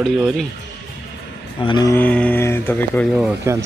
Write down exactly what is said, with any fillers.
बढी हो रही अनि तपाईको यो के